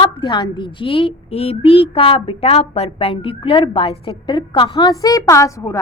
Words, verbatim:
आप ध्यान दीजिए, ए बी का बेटा परपेंडिकुलर बाइसेक्टर कहाँ से पास हो रहा